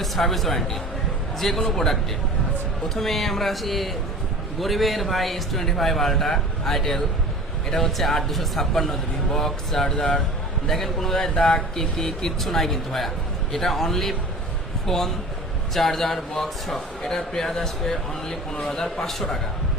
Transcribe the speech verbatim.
Service warranty যে কোনো প্রোডাক্টে। প্রথমে আমরা আসি গরিবের ভাই S twenty five ultra itel, এটা হচ্ছে আট দুশো ছাপ্পান্ন জিবি বক্স চার্জার। দেখেন কোনো জায়গায় দাগ কি কি কিচ্ছু নাই কিন্তু ভাইয়া, এটা অনলি ফোন চার্জার বক্স সব। এটার প্রাইস আসবে অনলি পনেরো হাজার পাঁচশো টাকা।